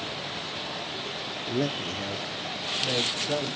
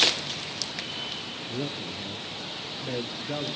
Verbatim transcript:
Yeah, we have. So,